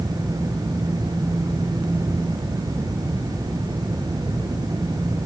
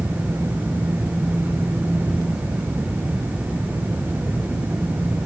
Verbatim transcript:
(no speech)